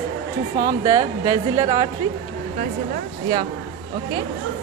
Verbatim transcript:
to form the basilar artery. Basilar? Yeah. Okay.